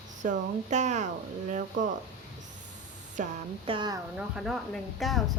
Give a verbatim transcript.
สองเก้าแล้วก็สามเก้าเนาะค่ะเนาะหนึ่งเก้า